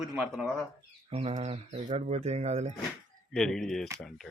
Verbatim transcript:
మారుతున్నావా? అవునా, రికార్డ్ పోతే ఏం కాదులే, ఎడిట్ చేస్తా అంటే